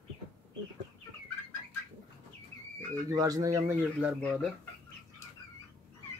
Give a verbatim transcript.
Güvercinler yanına girdiler bu arada.